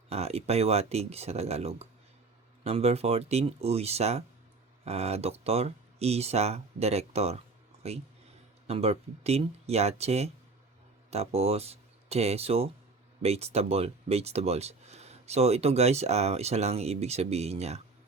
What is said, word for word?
uh, ipaywatig sa Tagalog. Number fourteen, uysa, uh, doktor, isa, direktor. Okay? Number fifteen, yache, tapos cheso, vegetable, vegetables. So ito guys, uh, isa lang ibig sabihin niya.